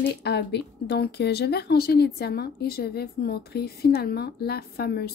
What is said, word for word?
les A B. Donc, euh, je vais ranger les diamants et je vais vous montrer finalement la fameuse